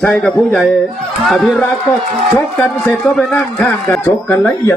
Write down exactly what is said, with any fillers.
ชัยกับผู้ใหญ่อภิรักษ์ก็ชกกันเสร็จก็ไปนั่งข้างกันชกกันละเอียด